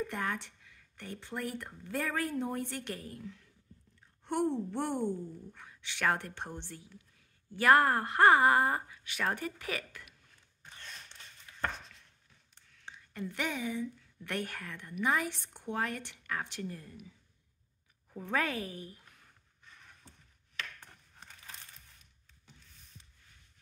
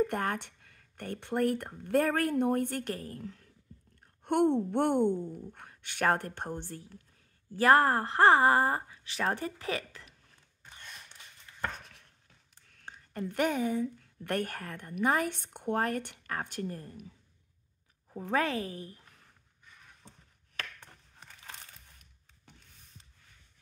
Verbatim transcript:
After that, they played a very noisy game. "Hoo-woo!" shouted Posy. "Yah-ha!" shouted Pip. And then they had a nice, quiet afternoon. Hooray!